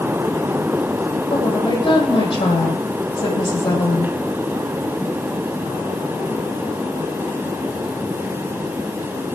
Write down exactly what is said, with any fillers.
"What have I done, my child?" said Missus Evelyn.